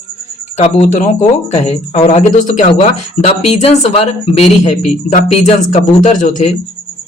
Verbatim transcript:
कबूतरों को कहे। और आगे दोस्तों क्या हुआ, the pigeons were very happy, the pigeons कबूतर जो थे